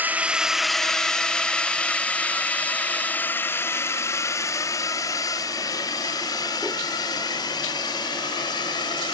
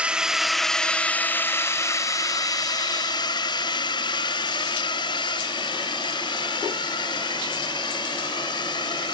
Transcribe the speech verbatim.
(no speech)